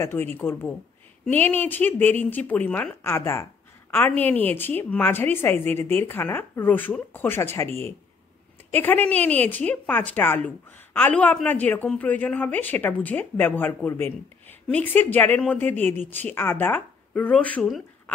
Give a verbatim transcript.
তৈরি করব। নিয়ে নিয়েছি দেড় ইঞ্চি পরিমাণ আদা আর নিয়ে নিয়েছি মাঝারি সাইজের দেড়খানা রসুন খোসা ছাড়িয়ে। এখানে নিয়ে নিয়েছি পাঁচটা আলু। আলু আপনার যেরকম প্রয়োজন হবে সেটা বুঝে ব্যবহার করবেন। মিক্সির জারের মধ্যে দিয়ে দিচ্ছি আদা, রসুন